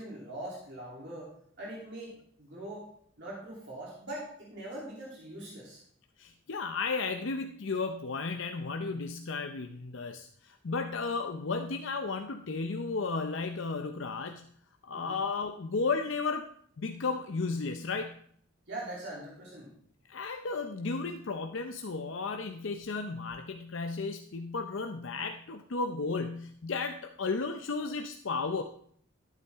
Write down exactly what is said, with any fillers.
lost longer, and it may grow not too fast, but it never becomes useless. Yeah, I agree with your point and what you described in this. But uh, one thing I want to tell you, uh, like uh, Rukraj, uh, gold never become useless, right? Yeah, that's one hundred percent. And uh, during problems, war, inflation, market crashes, people run back to, to a gold. That alone shows its power.